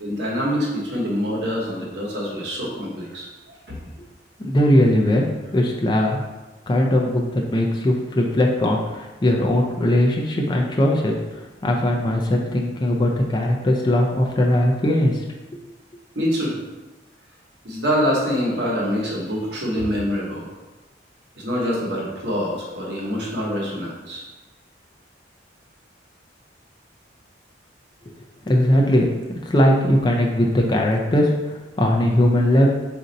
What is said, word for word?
The dynamics between the mothers and the daughters were so complex. They really were. It's the kind of book that makes you reflect on your own relationship and choices. I find myself thinking about the characters long after I have finished. Me too. It's that lasting impact that makes a book truly memorable. It's not just about the plot, but the emotional resonance. Exactly. It's like you connect with the characters on a human level.